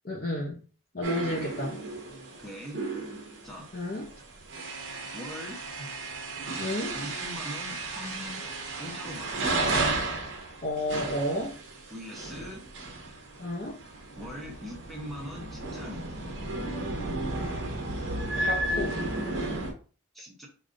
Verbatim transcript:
응응. 나 너무 재밌겠다. 오케이. 자, 응? 월 응? 삼십만 원 강제로 받아. 어, 어? vs 응? 월 육백만 원 직장. 받고. 진짜?